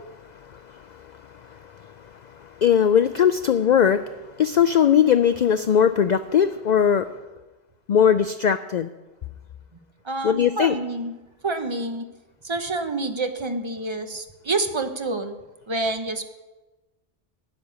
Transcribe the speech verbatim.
Uh, when it comes to work, is social media making us more productive or more distracted? What do Um, you for think? me, for me, social media can be a s- useful tool when used